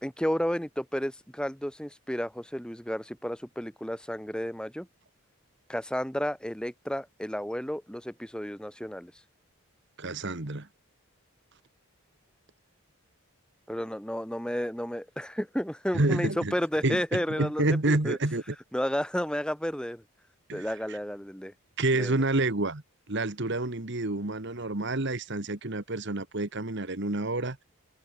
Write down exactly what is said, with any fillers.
¿En qué obra Benito Pérez Galdós se inspira José Luis García para su película Sangre de Mayo? Cassandra, Electra, El Abuelo, los episodios nacionales. Cassandra. Pero no, no, no me, no me, me hizo perder, no, lo sé, no, haga, no me haga perder. Hágale, hágale, hágale. ¿Qué es una legua? La altura de un individuo humano normal, la distancia que una persona puede caminar en una hora,